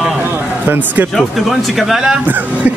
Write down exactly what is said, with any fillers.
Fanskip. شفت جونش كابالا؟